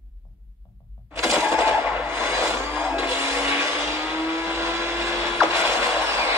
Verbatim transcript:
(no speech)